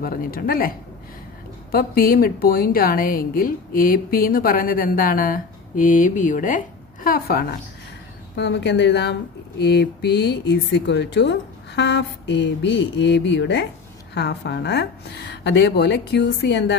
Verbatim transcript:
പറഞ്ഞിട്ടുണ്ടല്ലേ. അപ്പോൾ P mid point ആണ് എങ്കിൽ എ പി എന്ന് പറയുന്നത് എന്താണ്? എ ബിയുടെ ഹാഫാണ്. അപ്പോൾ നമുക്ക് എന്തെഴുതാം? A P is equal to half A B. A ബിയുടെ ഹാഫാണ്. അതേപോലെ ക്യു സി എന്താണ്?